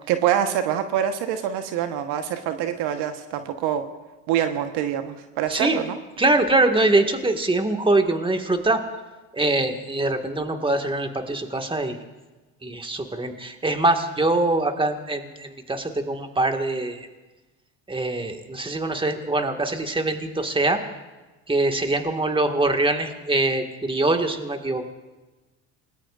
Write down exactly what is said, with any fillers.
¿Qué puedes hacer? ¿Vas a poder hacer eso en la ciudad? No va a hacer falta que te vayas tampoco muy al monte, digamos, para hacerlo, ¿no? Sí, claro, claro, no, y de hecho que si es un hobby que uno disfruta eh, y de repente uno puede hacerlo en el patio de su casa y, y es súper bien. Es más, yo acá en, en mi casa tengo un par de, eh, no sé si conoces, bueno, acá se le dice bendito sea, que serían como los gorriones eh, criollos, si no me equivoco.